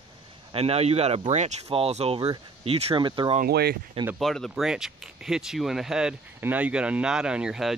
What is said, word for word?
and now you got a branch falls over, you trim it the wrong way, and the butt of the branch hits you in the head, and now you got a knot on your head.